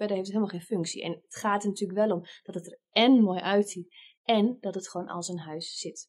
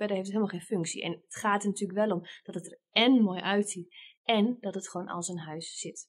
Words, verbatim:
verder heeft het helemaal geen functie. En het gaat er natuurlijk wel om dat het er en mooi uitziet en dat het gewoon als een huis zit.